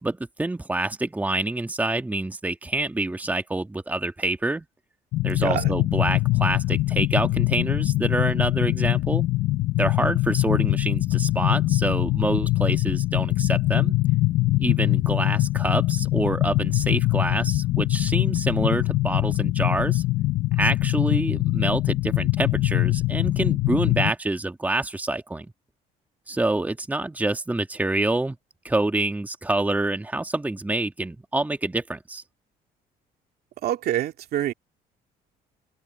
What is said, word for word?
but the thin plastic lining inside means they can't be recycled with other paper. There's Got it. also black plastic takeout containers that are another example. They're hard for sorting machines to spot, so most places don't accept them. Even glass cups or oven safe glass, which seems similar to bottles and jars, actually melt at different temperatures and can ruin batches of glass recycling. So it's not just the material, coatings, color, and how something's made can all make a difference. Okay, it's very